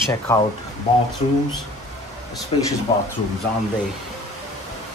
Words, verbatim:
Check out bathrooms, spacious bathrooms, aren't they?